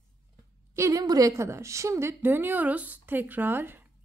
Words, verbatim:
Gelin buraya kadar. Şimdi dönüyoruz tekrar.